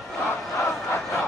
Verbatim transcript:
(no speech)